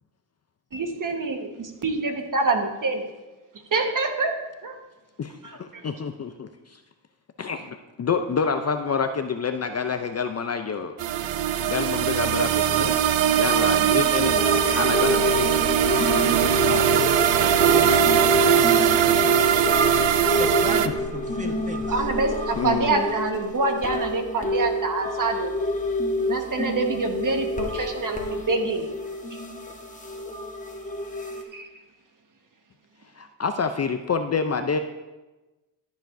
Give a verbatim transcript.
Listenii, speech de vital la mitele. Do do Alfat moraket di bulan nagala hegal mana jo. Gal membega berapa? Yang green ini anak-anak ini. Ana bes kapadiata, boa jana de kapadiata asado. Nas tena de be very professional in begging. Asa fi report de made